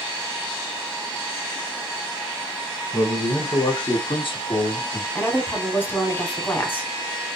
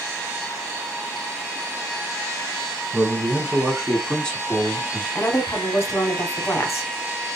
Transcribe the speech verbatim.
Well, the intellectual principle... Another pebble was thrown against the glass.